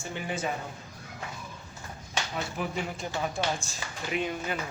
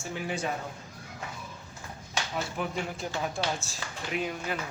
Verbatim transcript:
से मिलने जा रहा हूँ। आज बहुत दिनों के बाद आज रीयूनियन हो